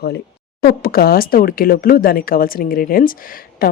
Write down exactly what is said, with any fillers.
పప్పు కాస్త ఉడికే లోపల దానికి కావాల్సిన ఇంగ్రీడియంట్స్